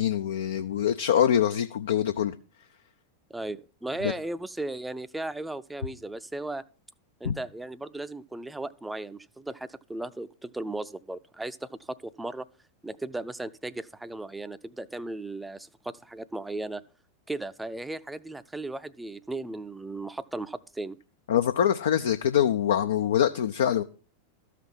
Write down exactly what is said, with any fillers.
واتش ار يرازيك والجو ده كله. ايوه ما هي هي بص يعني فيها عيبها وفيها ميزه، بس هو انت يعني برضو لازم يكون ليها وقت معين، مش هتفضل حياتك كلها تفضل موظف، برضو عايز تاخد خطوه في مره انك تبدا مثلا تتاجر في حاجه معينه، تبدا تعمل صفقات في حاجات معينه كده، فهي الحاجات دي اللي هتخلي الواحد يتنقل من محطه لمحطه تاني. انا فكرت في حاجه زي كده وبدات بالفعل